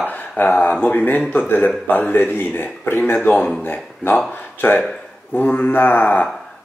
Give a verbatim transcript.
uh, movimento delle ballerine, prime donne, no? Cioè una